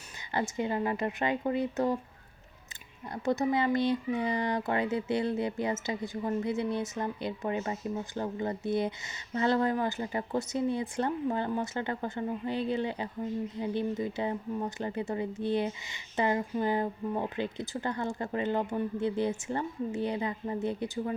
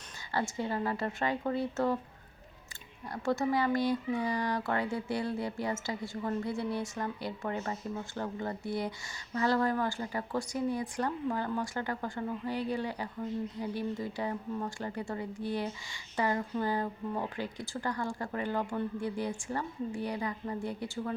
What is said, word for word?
আজকে রান্নাটা ট্রাই করি। তো প্রথমে আমি কড়াইতে তেল দিয়ে পেঁয়াজটা কিছুক্ষণ ভেজে নিয়েছিলাম, এরপরে বাকি মশলাগুলো দিয়ে ভালোভাবে মশলাটা কষিয়ে নিয়েছিলাম। মশলাটা কষানো হয়ে গেলে এখন ডিম দুইটা মশলার ভেতরে দিয়ে তার উপরে কিছুটা হালকা করে লবণ দিয়ে দিয়েছিলাম, দিয়ে ঢাকনা দিয়ে কিছুক্ষণ